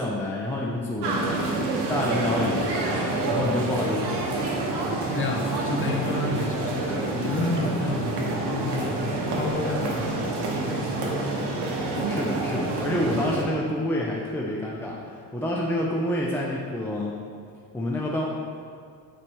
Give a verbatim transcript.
上来，然后你们组了大领导，然后你就不好意思。对啊，就那个。是的，是的，而且我当时那个工位还特别尴尬，我当时那个工位在那个我们那个办